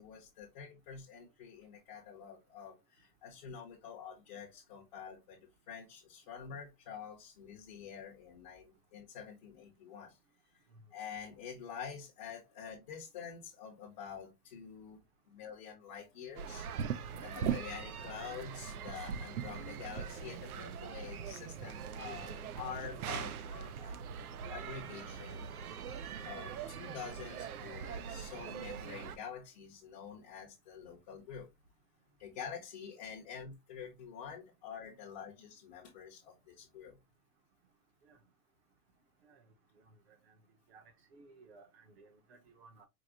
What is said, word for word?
was the thirty-first entry in a catalog of astronomical objects compiled by the French astronomer Charles Messier in, nine, in seventeen eighty-one. And it lies at a distance of about two million light years from the Magellanic Clouds, the Andromeda Galaxy, and the Milky Way system are aggregation of two dozens of solar neighboring galaxies known as the local group. The Galaxy and M thirty-one are the largest members of this group. Yeah, yeah, I agree on that. And the Galaxy uh, and M thirty-one are